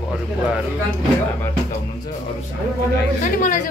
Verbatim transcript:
अरू बुवाहरू आमाहरू त हुनुहुन्छ अरू